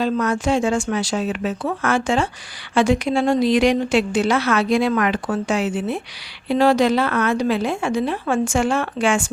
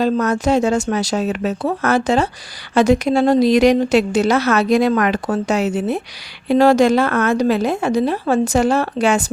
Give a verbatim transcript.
ಮಾತ್ರ ಈ ಥರ ಸ್ಮ್ಯಾಶ್ ಆಗಿರಬೇಕು. ಆ ಥರ ಅದಕ್ಕೆ ನಾನು ನೀರೇನು ತೆಗೆದಿಲ್ಲ, ಹಾಗೇ ಮಾಡ್ಕೊತಾ ಇದ್ದೀನಿ. ಇನ್ನು ಅದೆಲ್ಲ ಆದಮೇಲೆ ಅದನ್ನು ಒಂದು ಸಲ ಗ್ಯಾಸ್